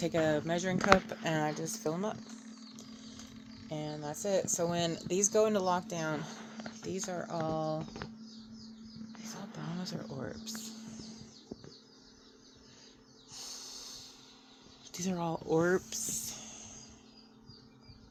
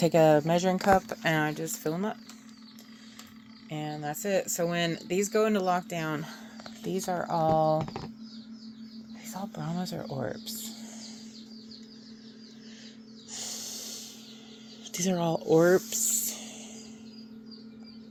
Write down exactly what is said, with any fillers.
take a measuring cup and I just fill them up. And that's it. So when these go into lockdown, these are all, are these all Brahmas or orbs? These are all orbs.